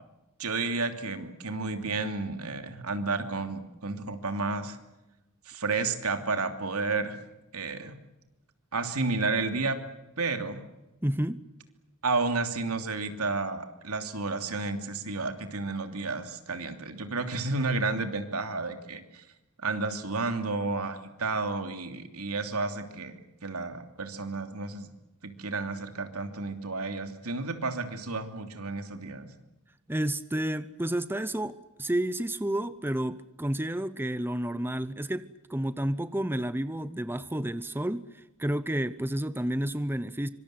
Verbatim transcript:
Yo diría que, que muy bien eh, andar con, con ropa más fresca para poder eh, asimilar el día, pero Ujú. aún así no se evita la sudoración excesiva que tienen los días calientes. Yo creo que esa es una gran desventaja de que andas sudando, agitado y, y eso hace que, que las personas no se te quieran acercar tanto ni tú a ellas. ¿Si no te pasa que sudas mucho en esos días? Este, pues hasta eso, sí, sí sudo, pero considero que lo normal. Es que como tampoco me la vivo debajo del sol, creo que pues eso también es un beneficio.